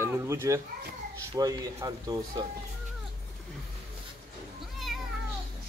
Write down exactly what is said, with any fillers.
لأن الوجه شوي حالته صعبة.